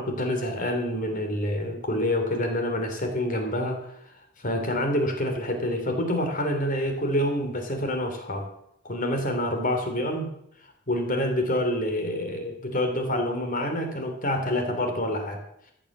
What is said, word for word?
كنت أنا زهقان من الكلية وكده إن أنا ما ساكن جنبها. فكان عندي مشكلة في الحتة دي، فكنت فرحان إن أنا إيه كل يوم بسافر أنا وأصحابي. كنا مثلا أربعة صبيان، والبنات بتوع ال- بتوع الدفعة اللي هم معانا كانوا بتاع ثلاثة برضه ولا حاجة.